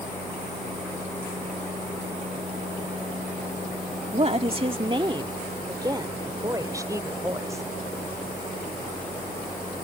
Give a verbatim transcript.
What is his name? Again, a boyish, eager voice.